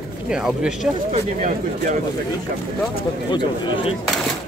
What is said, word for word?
Nie, a dwieście? Pewnie miał jakoś białego meglika.